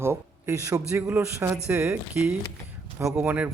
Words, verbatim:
হোক। এই সবজিগুলোর সাহায্যে কি ভগবানের